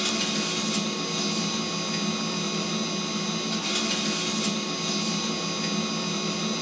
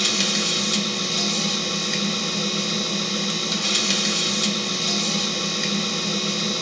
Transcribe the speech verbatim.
(no speech)